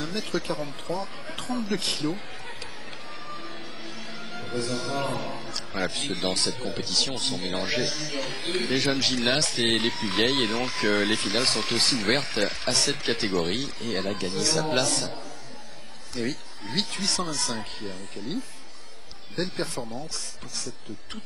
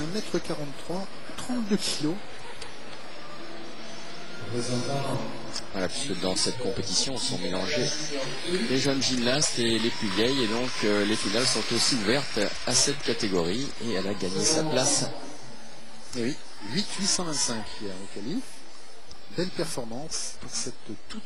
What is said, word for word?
un mètre quarante-trois, trente-deux kilos. Voilà, puisque dans cette compétition sont mélangés les jeunes gymnastes et les plus vieilles, et donc euh, les finales sont aussi ouvertes à cette catégorie, et elle a gagné sa place. Et oui, huit huit cent vingt-cinq hier au qualif. Belle performance pour cette toute